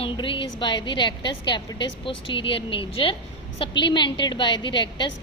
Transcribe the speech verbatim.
boundary is by the rectus capitis posterior major supplemented by the rectus